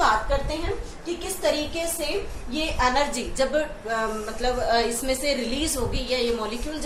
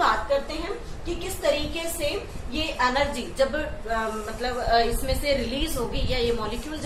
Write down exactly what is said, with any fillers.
बात करते हैं कि किस तरीके से ये एनर्जी जब आ, मतलब आ, इसमें से रिलीज होगी या ये मॉलिक्यूल